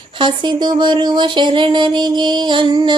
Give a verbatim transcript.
ಹಸಿದು ಬರುವ ಶರಣರಿಗೆ ಅನ್ನ